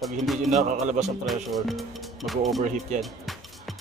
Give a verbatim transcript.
Pag hindi nakakalabas ang pressure, mag-overheat yan.